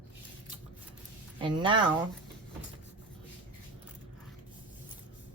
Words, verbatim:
And now